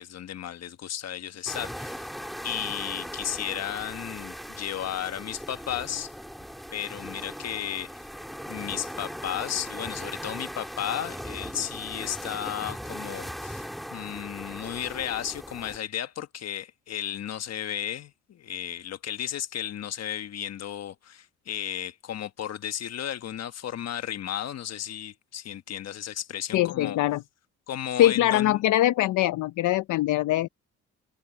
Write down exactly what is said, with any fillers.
es donde más les gusta a ellos estar. Y quisieran llevar a mis papás, pero mira que mis papás, bueno, sobre todo mi papá, él sí está como mm, muy reacio como a esa idea porque él no se ve, eh, lo que él dice es que él no se ve viviendo eh, como por decirlo de alguna forma arrimado, no sé si, si entiendas esa expresión, Sí, sí, como, claro. como Sí, en claro, no don, quiere depender, no quiere depender de,